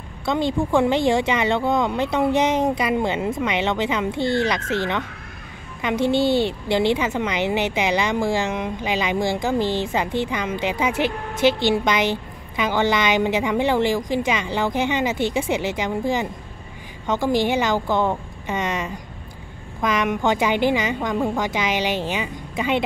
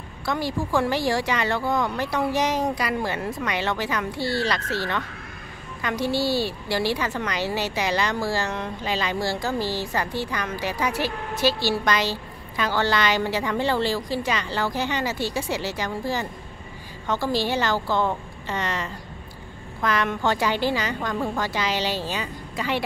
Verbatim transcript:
ก็มีผู้คนไม่เยอะจ้าแล้วก็ไม่ต้องแย่งกันเหมือนสมัยเราไปทำที่หลักสี่เนาะทำที่นี่เดี๋ยวนี้ทันสมัยในแต่ละเมืองหลายๆเมืองก็มีสถานที่ทำแต่ถ้าเช็คเช็คอินไปทางออนไลน์มันจะทำให้เราเร็วขึ้นจ้ะเราแค่ห้านาทีก็เสร็จเลยจ้ะเพื่อนๆเขาก็มีให้เรากรอกอ่าความพอใจด้วยนะความพึงพอใจอะไรอย่างเงี้ยก็ให้